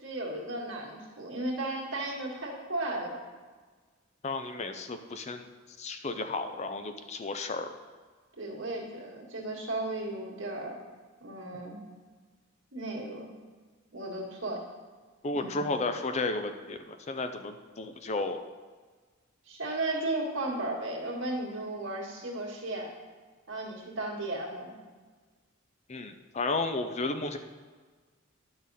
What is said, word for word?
是有一个难处，因为大家单的太快了。然后你每次不先设计好，然后就不做事儿。对，我也觉得这个稍微有点儿，嗯，那个我的错。不过之后再说这个问题吧，现在怎么补救？现在就是换本呗，要不然你就玩西河试验，然后你去当 D M。嗯，反正我觉得目前。